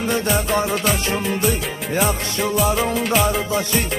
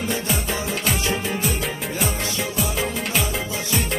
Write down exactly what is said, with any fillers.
de kardeşimdi, yaxşıların kardeşi.